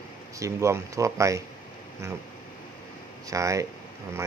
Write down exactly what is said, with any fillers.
ครีมรวมทั่วไปนะครับใช้ประมาณ